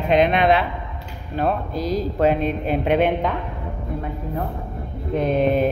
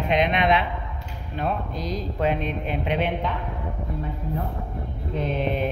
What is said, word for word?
Serenada, ¿no? Y pueden ir en preventa, me imagino que